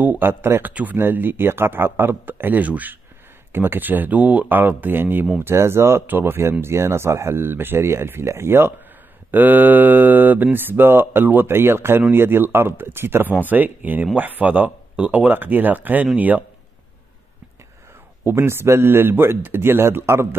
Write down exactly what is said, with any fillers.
الطريق تشوفنا اللي هي قاطعه الارض على جوج كما كتشاهدوا. الارض يعني ممتازه، التربه فيها مزيانه صالحه للمشاريع الفلاحيه. أه بالنسبه للوضعيه القانونيه ديال الارض تيتر فونسي يعني محفظه، الاوراق ديالها قانونيه. وبالنسبه للبعد ديال هذه الارض